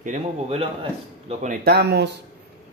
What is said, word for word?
Queremos volverlo, lo conectamos